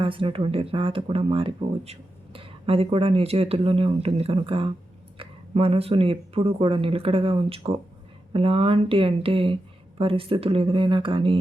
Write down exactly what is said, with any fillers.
రాసినటువంటి రాత కూడా మారిపోవచ్చు. అది కూడా నీ చేతుల్లోనే ఉంటుంది కనుక మనసుని ఎప్పుడూ కూడా నిలకడగా ఉంచుకో. ఎలాంటి అంటే పరిస్థితులు ఎదురైనా కానీ